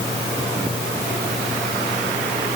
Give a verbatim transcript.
(no speech)